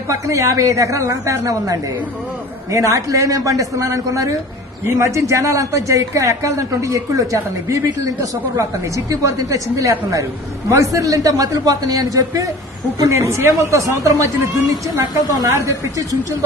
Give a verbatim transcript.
పక్కన యాభై ఐదు ఎకరాలు నా పేరునే ఉందండి. నేను ఆటలు ఏమేమి పండిస్తున్నాను అనుకున్నారు? ఈ మధ్యన జనాలంతా ఎక్కాలు తింటుంటే ఎక్కుళ్ళు వచ్చేస్తున్నాయి, బీబీట్లు తింటే షుగర్లు వస్తున్నాయి, చిట్టిపోరు తింటే చిందులు వేస్తున్నారు, మగసిర్లు తింటే మతులు పోతున్నాయి అని చెప్పి ఇప్పుడు నేను చీమలతో సముద్రం మధ్యన దున్నిచ్చి నక్కలతో నారు తెప్పించి చుంచులతో